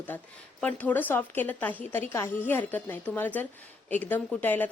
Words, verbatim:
होतात, पण थोडं सॉफ्ट केलं तरी काहीही हरकत नाही. तुम्हाला जर एकदम कुटायला